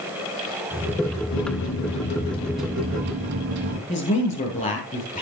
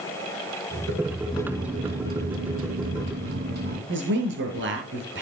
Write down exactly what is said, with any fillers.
His wings were black with